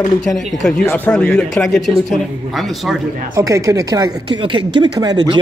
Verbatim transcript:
Lieutenant, because you apparently you can I get you, Lieutenant? I'm the sergeant. Okay, can can I? Okay, give me Commander Joe.